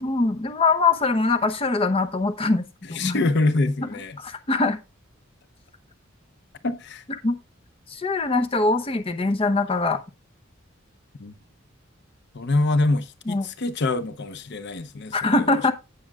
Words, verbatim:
うん。で、まあまあ、それもなんかシュールだなと思ったんですけど。シュールですよね。はい。シュールな人が多すぎて、電車の中が。それはでも引きもつけちゃうのかもしれないですね、それを。